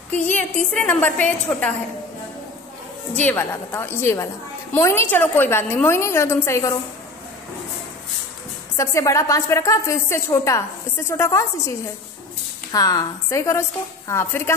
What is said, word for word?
कि ये तीसरे नंबर पे छोटा है, ये वाला बताओ, ये वाला। मोहिनी चलो कोई बात नहीं, मोहिनी चलो तुम सही करो। सबसे बड़ा पांच पे रखा, फिर उससे छोटा, इससे छोटा कौन सी चीज है? हाँ सही करो इसको। हाँ फिर क्या